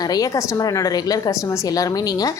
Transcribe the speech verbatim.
நிறைய கஸ்டமர், என்னோடய regular customers எல்லாருமே நீங்கள்